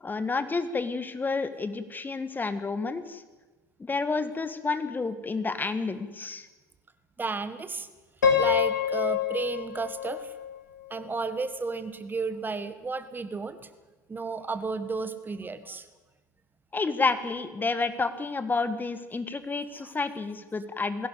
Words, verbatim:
uh, not just the usual Egyptians and Romans. There was this one group in the Andins. The Andes, like uh, pre-Inca stuff, I'm always so intrigued by what we don't know about those periods. Exactly, they were talking about these intricate societies with advanced